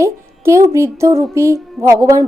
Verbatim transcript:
কেউ বৃদ্ধরূপী ভগবান